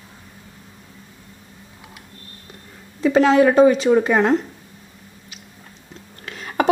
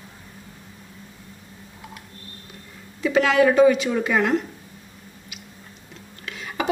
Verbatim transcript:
ഇതിപ്പോൾ ഞാൻ ഇതിലോട്ട് ഒഴിച്ചു കൊടുക്കുകയാണ്.